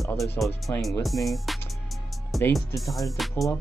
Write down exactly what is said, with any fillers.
the other cells playing with me. They decided to pull up